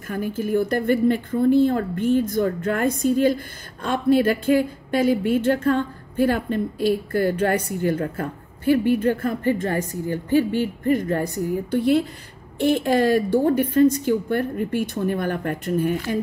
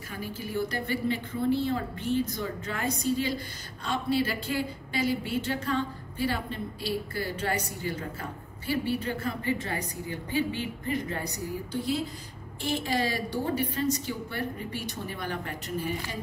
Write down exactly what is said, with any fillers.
खाने के लिए होता है विद मैक्रोनी और बीड्स और ड्राई सीरियल। आपने रखे, पहले बीड रखा, फिर आपने एक ड्राई सीरियल रखा, फिर बीड रखा, फिर ड्राई सीरियल, फिर बीड, फिर ड्राई सीरियल। तो ये ए, दो डिफरेंस के ऊपर रिपीट होने वाला पैटर्न है। एंड